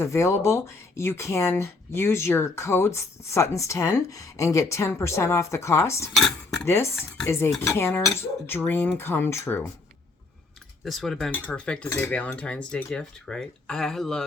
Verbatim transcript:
available. You can use your code Suttons ten and get ten percent off the cost. This is a canner's dream come true. This would have been perfect as a Valentine's Day gift, right? I love